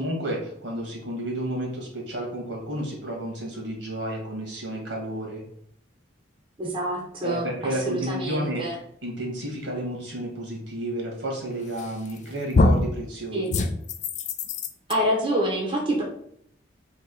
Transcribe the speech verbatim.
Comunque, quando si condivide un momento speciale con qualcuno si prova un senso di gioia, connessione, calore. Eh, Esatto, perché la condivisione assolutamente. intensifica le emozioni positive, rafforza i legami, crea ricordi preziosi. Sì, hai ragione, infatti